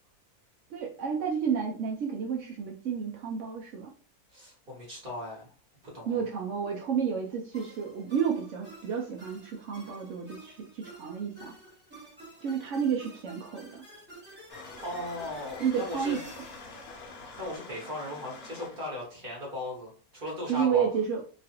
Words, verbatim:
对，哎，但是南南京肯定会吃什么鸡鸣汤包是吗？我没吃到哎，不懂你有哎。尝过？我后面有一次去吃，我因为我比较比较喜欢吃汤包，就我就去去尝了一下，就是它那个是甜口的，哦，那个汤，但我是但我是北方人，我好像接受不大了甜的包子，除了豆其实沙包。我也接受，